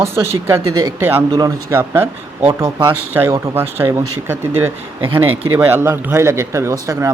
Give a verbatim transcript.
সমস্ত শিক্ষার্থীদের একটাই আন্দোলন হচ্ছে কি আপনার অটো পাস চাই অটো পাস চাই এবং শিক্ষার্থীদের এখানে কিরে ভাই আল্লাহর দোহাই লাগে একটা ব্যবস্থা করেন।